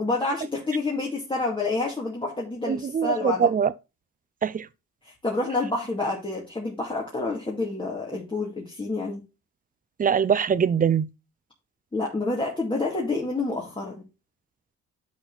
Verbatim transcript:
وما تعرفش بتختفي فين بقية السنة، ما بالاقيهاش وباجيب واحدة جديدة اللي في السنة اللي بعدها. أيوه. طب رُحنا البحر بقى، ت تحبي البحر أكتر والّا تحبي ال الpool البيسين يعني؟ لأ البحر جدًا. لأ، ما بدأت بدأت أتضايق منه مؤخرًا.